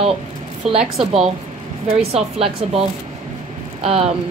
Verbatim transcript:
flexible, very soft, flexible um,